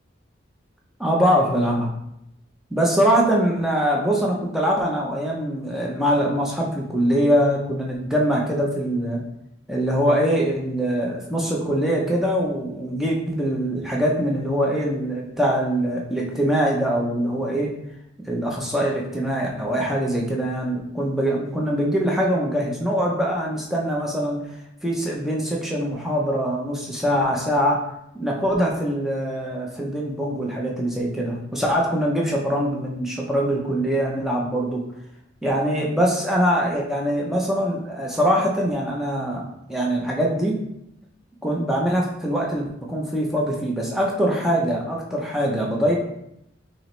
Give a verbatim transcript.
اه بعرف العبها. بس صراحة آه، بص انا كنت العبها انا وايام آه، مع مع اصحابي في الكلية، كنا نتجمع كده في ال- اللي هو ايه ال- في نص الكلية كده، ونجيب الحاجات من اللي هو ايه ال- بتاع ال- الاجتماعي ده، او اللي هو ايه الاخصائي الاجتماعي او اي حاجة زي كده يعني. كنت بج- كنا بنجيب الحاجة ونجهز، نقعد بقى نستنى مثلا في س- بين سيكشن محاضرة نص ساعة ساعة، ناخدها في ال- في البينج بونج والحاجات اللي زي كده. وساعات كنا نجيب شطرنج من شطرنج الكلية نلعب برضو يعني. بس أنا يعني مثلا صراحة يعني أنا يعني الحاجات دي كنت بعملها في الوقت اللي بكون فيه فاضي فيه. بس أكتر حاجة أكتر حاجة بضيع